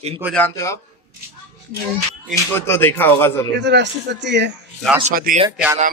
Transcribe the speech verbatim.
इनको जानते हो आप? इनको तो देखा होगा जरूर। ये तो राष्ट्रपति है। राष्ट्रपति है, क्या नाम?